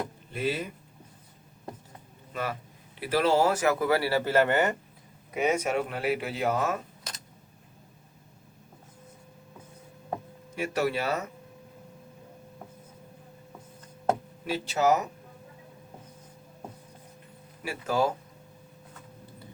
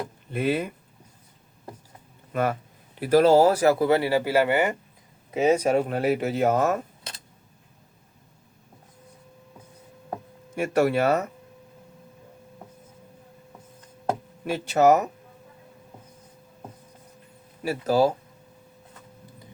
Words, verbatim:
Li Nga Di tolo Sia kuba ni na pila me Oke Saruk nalai itu aja Ni taunya Ni cha Ni to